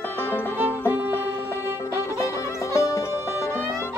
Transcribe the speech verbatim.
(no speech)